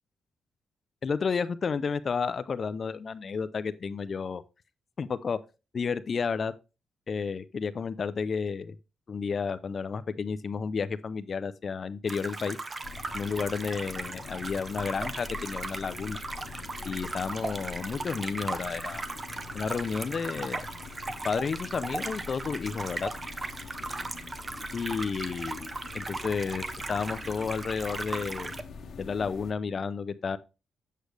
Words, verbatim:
El otro día justamente me estaba acordando de una anécdota que tengo yo un poco divertida, ¿verdad? Eh, quería comentarte que un día cuando era más pequeño hicimos un viaje familiar hacia el interior del país, en un lugar donde había una granja que tenía una laguna y estábamos muchos niños, ¿verdad? Era una reunión de padres y sus amigos y todos sus hijos, ¿verdad? Y entonces estábamos todos alrededor de, de la laguna mirando qué tal.